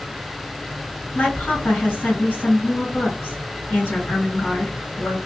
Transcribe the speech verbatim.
"My papa has sent me some more books," answered Ermengarde, woefully.